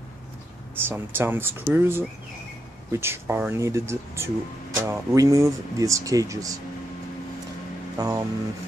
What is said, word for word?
some thumb screws which are needed to uh, remove these cages. Um,